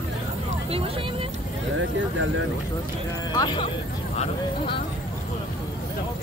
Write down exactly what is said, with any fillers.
Hey, what's your name again? Herkes derler. Otto? Otto? Uh-huh.